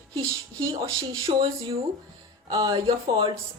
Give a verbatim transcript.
he he or she shows you uh, your faults